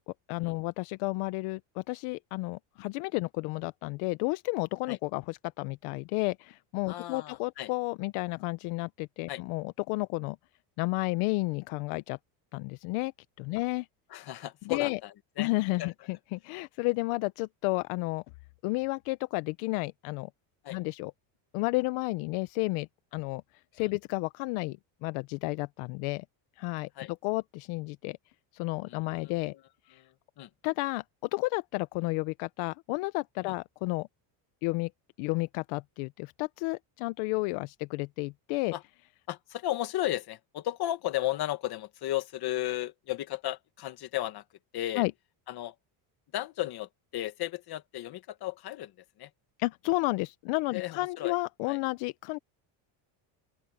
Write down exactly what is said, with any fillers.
おあの、私が生まれる私、あの、初めての子供だったんで、どうしても男はい。の子が欲しかったみたいで、もう男男ああ、はい。男みたいな感じになってて、はい。もう男の子の名前メインに考えちゃったんですね、きっとあ、ね。そうだっで、たんですね。それでまだちょっと、あの、産み分けとかできない、あの、はい。なんでしょう、生まれる前にね、生命あの、性うん。別が分かんないまだ時代だったんで、はい、はい。男って信じて、その名うーん、前でうん。ただ、男だったらこの呼び方、女だったうん。らこの読み読み方って言って、ふたつちゃんと用意はしてくれていてあ、あ、それ面白いですね。男の子でも女の子でも通用する呼び方、漢字ではなくて、はい。あの、男女によって、性別によって読み方を変えるんですね。あ、そうなんです。なのでええ、面漢字白い。はおはい。んなじ、かん